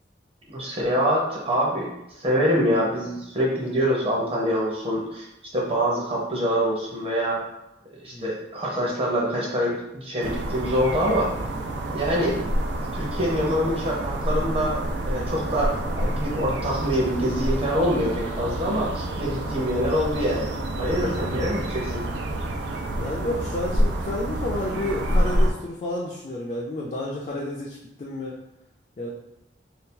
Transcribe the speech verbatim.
Bu seyahat abi severim ya. Biz sürekli gidiyoruz, Antalya olsun, işte bazı kaplıcalar olsun veya e, işte arkadaşlarla birkaç tane şehre gittiğimiz oldu ama yani Türkiye'nin ekonomik şartlarında e, çok da bir orada takılayım, geziyim falan olmuyor pek fazla ama yine gittiğim yerler oldu yani. Hayırdır, sen bir yere mi gideceksin? Yani yok şu an için planım ama hani bir Karadeniz turu falan düşünüyorum yani bilmiyorum daha önce Karadeniz'e hiç gittim mi? Ya